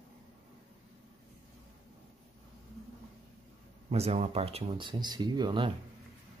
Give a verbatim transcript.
Mas é uma parte muito sensível, né?